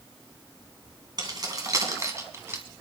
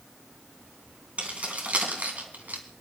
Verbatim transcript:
(no speech)